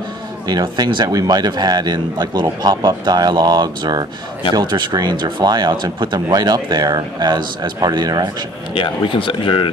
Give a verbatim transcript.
you know, things that we might have had in like little pop-up dialogues or yep. filter screens or flyouts, and put them right up there as, as part of the interaction. Yeah, we consider